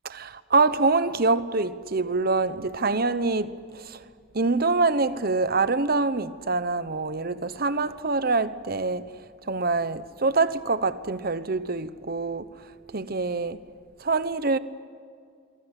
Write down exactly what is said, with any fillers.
아, 좋은 기억도 있지. 물론 이제 당연히 인도만의 그 아름다움이 있잖아. 뭐 예를 들어 사막 투어를 할 때 정말 쏟아질 것 같은 별들도 있고 되게 선의를